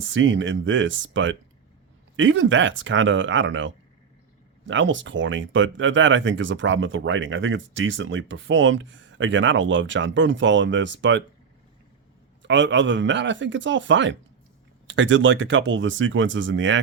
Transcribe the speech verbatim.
scene in this, but even that's kind of, I don't know, almost corny, but that I think is a problem with the writing. I think it's decently performed. Again, I don't love Jon Bernthal in this, but other than that, I think it's all fine. I did like a couple of the sequences in the action.